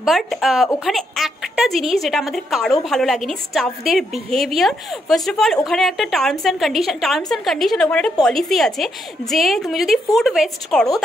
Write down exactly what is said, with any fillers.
But ওখানে একটা জিনিস যেটা আমাদের কারো ভালো লাগেনি, স্টাফদের বিহেভিয়ার। ফার্স্ট অফ অল ওখানে একটা terms and condition terms and condition ওখানে একটা পলিসি আছে যে তুমি যদি ফুড ওয়েস্ট করো